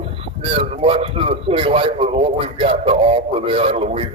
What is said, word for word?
as much to the city life as what we've got to offer there in Louisiana.